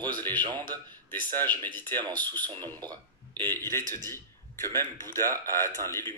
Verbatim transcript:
nombreuses légendes, des sages méditèrent sous son ombre, et il est dit que même Bouddha a atteint l'illumination